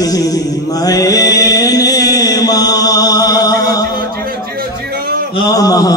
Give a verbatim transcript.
मैंने माँ